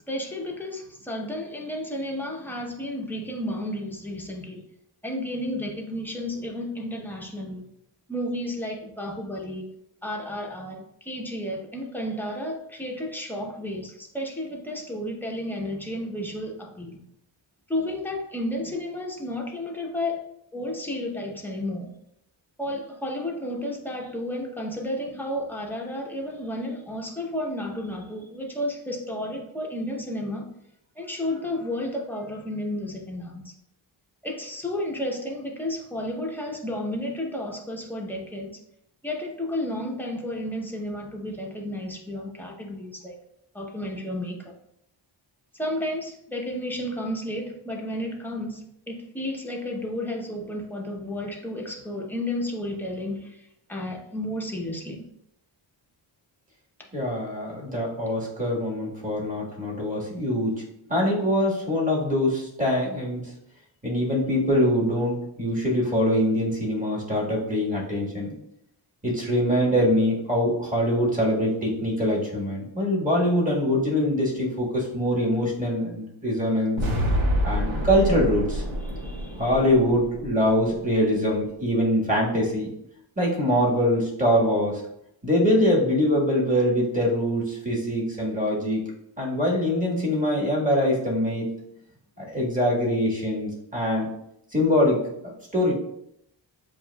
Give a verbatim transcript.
especially because Southern Indian cinema has been breaking boundaries recently and gaining recognitions even internationally. Movies like Bahubali, R R R, K G F, and Kantara created shockwaves, especially with their storytelling energy and visual appeal, proving that Indian cinema is not limited by old stereotypes anymore. Hol- Hollywood noticed that too, and considering how R R R even won an Oscar for Natu Natu, which was historic for Indian cinema and showed the world the power of Indian music and dance. It's so interesting because Hollywood has dominated the Oscars for decades, yet it took a long time for Indian cinema to be recognized beyond categories like documentary or makeup. Sometimes recognition comes late, but when it comes, it feels like a door has opened for the world to explore Indian storytelling uh, more seriously. Yeah, the Oscar moment for Not Not was huge, and it was one of those times when even people who don't usually follow Indian cinema started paying attention. It's reminded me how Hollywood celebrates technical achievement, while Bollywood and original industry focus more emotional resonance and cultural roots. Hollywood loves realism, even in fantasy, like Marvel, Star Wars. They build a believable world with their rules, physics, and logic. And while Indian cinema embraces the myth, exaggerations, and symbolic story,